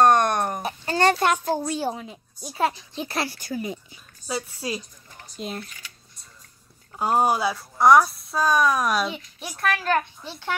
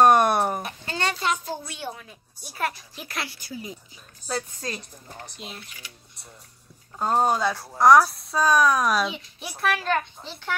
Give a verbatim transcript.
Oh. And it has a wheel on it. You can you can turn it. Let's see. Yeah. Oh, that's awesome. You, you can you can